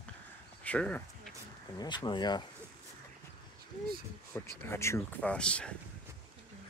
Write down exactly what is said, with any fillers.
Sure, конечно, я хочу квас.